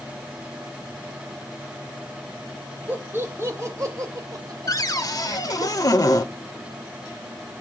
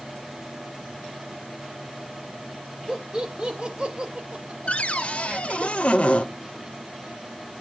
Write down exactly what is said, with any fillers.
(no speech)